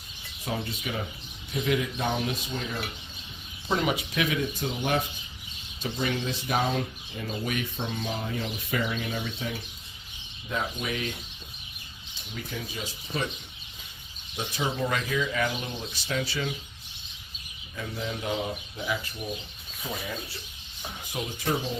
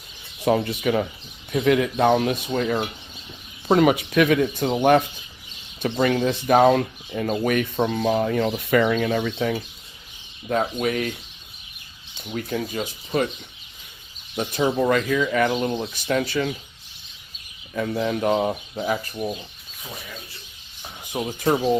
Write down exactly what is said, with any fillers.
So I'm just gonna pivot it down this way, or pretty much pivot it to the left to bring this down and away from uh, you know, the fairing and everything. That way we can just put the turbo right here, add a little extension, and then the, the actual flange. So the turbo